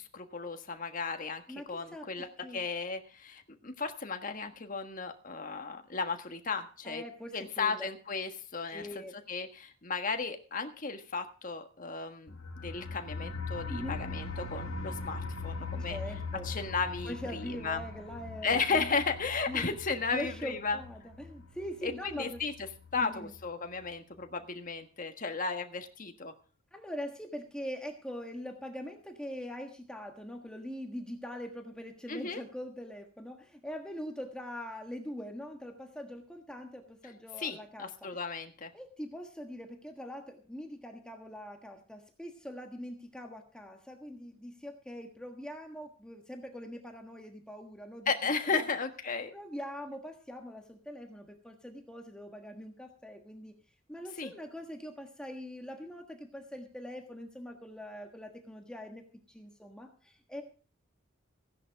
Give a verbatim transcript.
Scrupolosa magari anche Ma con chissà quella perché. che mhmm, forse magari anche con, uhm, la maturità, Eh, cioè forse pensato quello. in questo, nel Sì. senso che magari anche il fatto, uhm, del cambiamento di Mh-mh. pagamento con lo smartphone, come Certo. accennavi Faceva prima aprire, eh, che là è mi ha accennavi prima. scioccata. Sì, sì, E no, ma quindi sì, c'è stato dimmi. questo cambiamento probabilmente, cioè l'hai avvertito. Allora sì, perché ecco il pagamento che hai citato, no, quello lì digitale proprio per Mh-mh. eccellenza col telefono, è avvenuto tra le due, no, tra il passaggio al contante e il passaggio alla Sì, carta. assolutamente. E ti posso dire, perché io tra l'altro mi ricaricavo la carta, spesso la dimenticavo a casa, quindi dissi: "Okay, proviamo", v sempre con le mie paranoie di paura, no, di truffa, Okay. "Proviamo, passiamola sul telefono", per forza di cose dovevo pagarmi un caffè, quindi ma lo sai una Sì. cosa che io passai la prima volta che passai il telefono, insomma, con la con la tecnologia N F C insomma, e